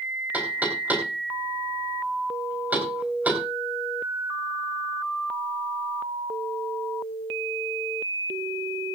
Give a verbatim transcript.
(no speech)